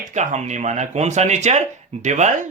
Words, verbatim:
का हमने माना कौन सा नेचर, डेवल